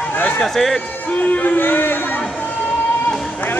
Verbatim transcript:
Nice, Kassid.